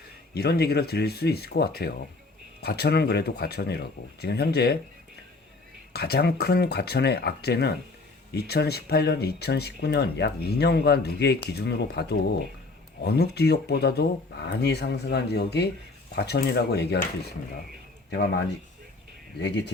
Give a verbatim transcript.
이런 얘기를 드릴 수 있을 것 같아요. 과천은 그래도 과천이라고. 지금 현재 가장 큰 과천의 악재는 이천십팔 년, 이천십구 년 약 이 년간 누계의 기준으로 봐도 어느 지역보다도 많이 상승한 지역이 과천이라고 얘기할 수 있습니다. 제가 많이 얘기